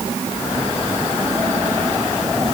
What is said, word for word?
(no speech)